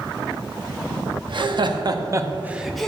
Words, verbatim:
(no speech)